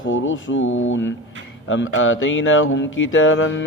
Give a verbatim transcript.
خرصون أم آتيناهم كتابا